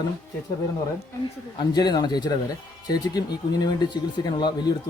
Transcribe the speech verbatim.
ചേച്ചിയുടെ പേരെന്ന് പറയാൻ അഞ്ജലി എന്നാണ് ചേച്ചിയുടെ പേര്. ചേച്ചിക്കും ഈ കുഞ്ഞിന് വേണ്ടി ചികിത്സിക്കാനുള്ള വലിയൊരു